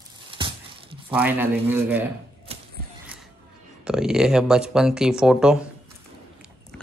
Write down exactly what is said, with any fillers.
Finally मिल गया। तो ये है बचपन की फ़ोटो।